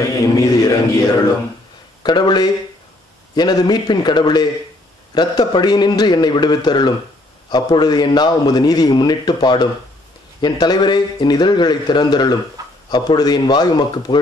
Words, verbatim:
என் மீது இறங்கி அருளும். கடவுளே, எனது மீட்பின் கடவுளே, இரத்த பழியினின்று என்னை விடுவித்தருளும். அப்பொழுது என் நா உமது நீதியை முன்னிட்டு பாடும். என் தலைவரே, என் இதழ்களை திறந்தருளும். அப்பொழுது என் வாய் உமக்கு புகழ்